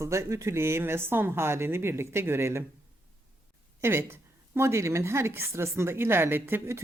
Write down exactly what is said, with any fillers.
da ütüleyeyim ve son halini birlikte görelim. Evet, modelimin her iki sırasında ilerletip ütü